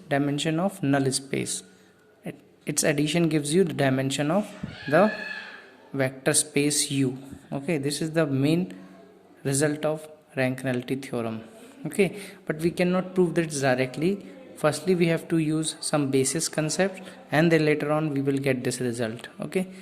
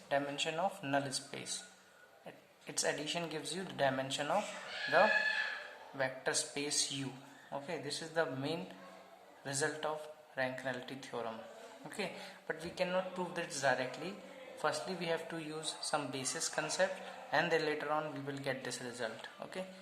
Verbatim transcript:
dimension of null space. Its addition gives you the dimension of the vector space U. Okay, this is the main result of rank nullity theorem. Okay, but we cannot prove that directly. Firstly we have to use some basis concept, and then later on we will get this result. Okay.